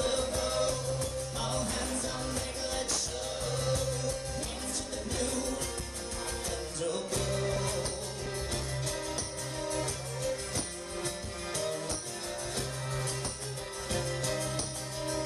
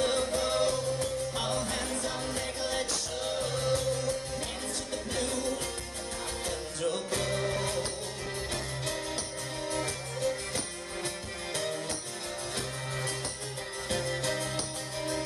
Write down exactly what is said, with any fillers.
All hands on deck, let's show. Into the blue, control.